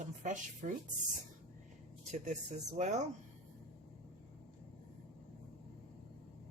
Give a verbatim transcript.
some fresh fruits to this as well.